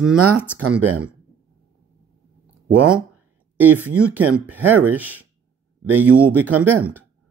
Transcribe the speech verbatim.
not condemned. Well, if you can perish, then you will be condemned.